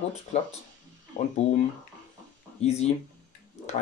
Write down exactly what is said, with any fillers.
Gut, klappt. Und boom. Easy.